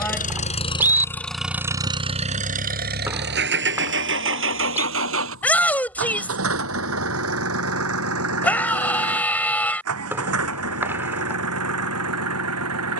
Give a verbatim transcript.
(no speech)